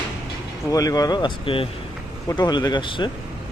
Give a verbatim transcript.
পুবালি বারো আজকে ফটো হলে দেখে আসছে।